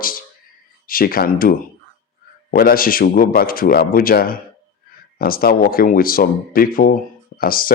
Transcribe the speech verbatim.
she can do. Whether she should go back to Abuja and start working with some people as